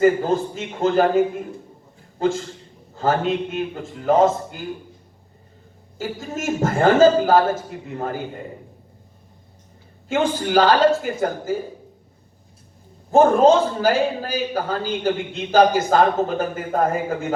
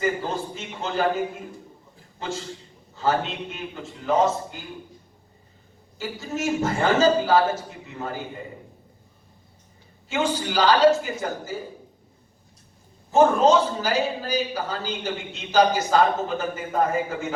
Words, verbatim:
से दोस्ती खो जाने की, कुछ हानि की, कुछ लॉस की, इतनी भयानक लालच की बीमारी है कि उस लालच के चलते वो रोज नए नए कहानी, कभी गीता के सार को बदल देता है, कभी